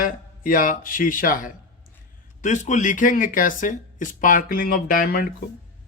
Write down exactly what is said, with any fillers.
या शीशा है। तो इसको लिखेंगे कैसे स्पार्कलिंग ऑफ डायमंड को।